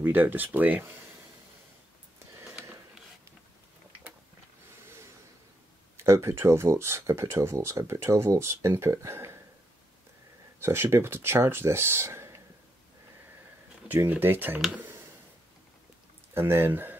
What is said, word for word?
readout display. Output twelve volts, output twelve volts, output twelve volts, input. So I should be able to charge this during the daytime, and then